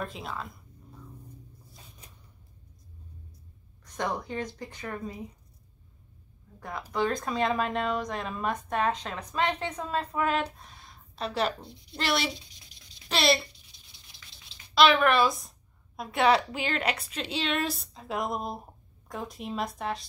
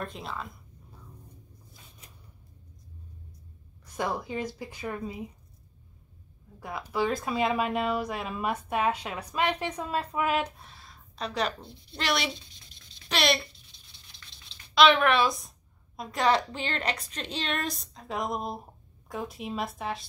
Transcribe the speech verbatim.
working on. So here's a picture of me. I've got boogers coming out of my nose. I got a mustache. I got a smiley face on my forehead. I've got really big eyebrows. I've got weird extra ears. I've got a little goatee mustache